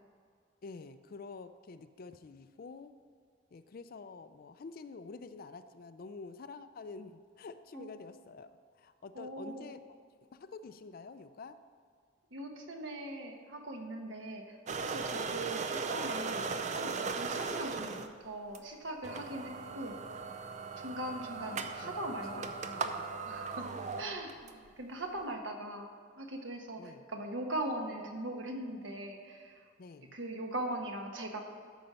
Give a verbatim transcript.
예, 그렇게 느껴지고, 예, 그래서 뭐 한지는 오래되지는 않았지만 너무 사랑하는 취미가 되었어요. 어떤, 오, 언제 하고 계신가요, 요가? 요즘에 하고 있는데 사실 저도 최근에 한 이십 년 전부터 시작을 하긴 했고 중간중간 하다 말고 있었어요. 근데 하다 말다가 하기도 해서 그러니까 네, 막 요가원을 등록을 했는데 네. 그 요가원이랑 제가